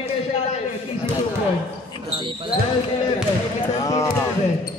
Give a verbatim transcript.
Special T C Lupo.